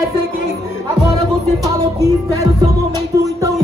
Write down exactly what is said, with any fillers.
Agora você falou que espera o seu momento, então